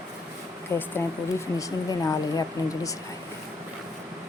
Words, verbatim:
ਇਸ ਤਰ੍ਹਾਂ ਪੂਰੀ ਫਿਨਿਸ਼ਿੰਗ ਦੇ ਨਾਲ ਇਹ ਆਪਣੀ ਜਿਹੜੀ ਸਿਲਾਈ